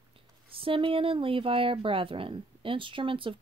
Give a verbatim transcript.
Simeon and Levi are brethren, instruments of